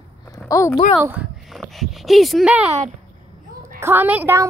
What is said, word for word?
Oh, bro, he's mad. Comment down